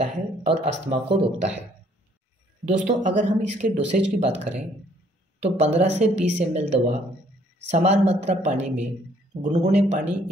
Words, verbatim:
है और अस्थमा को रोकता है। दोस्तों, अगर हम इसके डोसेज की बात करें तो पंद्रह से बीस एम एल दवा समान मात्रा पानी में गुनगुने पानी